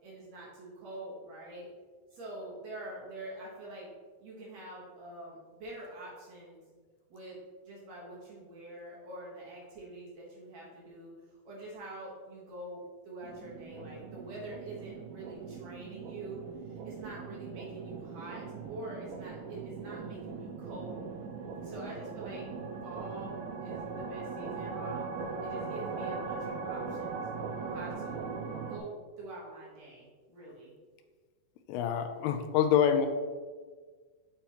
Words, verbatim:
and it's not too cold, right? So there are, there, I feel like you can have um, better options with just by what you wear or the activities that you have to do or just how you go throughout your day. Like the weather isn't really draining you. It's not really making you hot or it's not, it is not making you cold. So I just feel like fall is the best season. Autumn, it just gives me a bunch of options on how to go throughout my day, really. Yeah, although I'm